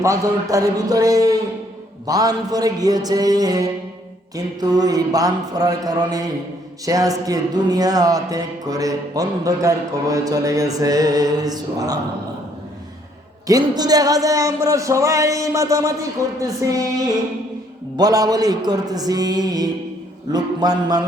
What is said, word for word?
পাথরটার ভিতরে বান পড়ে গিয়েছে, কিন্তু এই বান পড়ার কারণে সে আজকে দুনিয়া ত্যাগ করে অন্ধকার কবরে চলে গেছে। সুবহানাল্লাহ। কিন্তু দেখা যায় আমরা সবাই মাতামাতি করতেছি, বলা বলি করতেছি। লুকমান